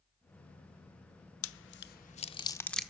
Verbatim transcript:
(no speech)